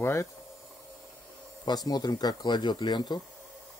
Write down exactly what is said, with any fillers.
Посмотрим, как кладет ленту.